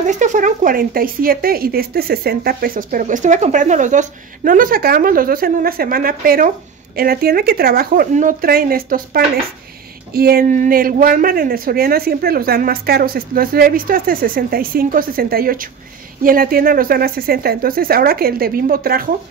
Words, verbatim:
De este fueron cuarenta y siete y de este sesenta pesos, pero estuve comprando los dos. No nos acabamos los dos en una semana, pero en la tienda que trabajo no traen estos panes. Y en el Walmart, en el Soriana, siempre los dan más caros. Los he visto hasta sesenta y cinco, sesenta y ocho. Y en la tienda los dan a sesenta. Entonces, ahora que el de Bimbo trajo,